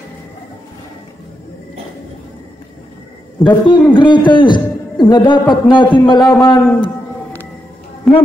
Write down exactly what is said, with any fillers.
The thing greatest na dapat natin malaman